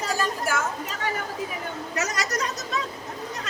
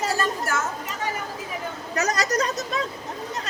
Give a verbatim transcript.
Alam ko daw? Hindi akala ko tinanong. Dalang ato lahat yung bag. Ano niya?